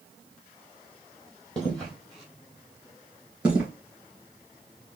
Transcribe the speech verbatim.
(no speech)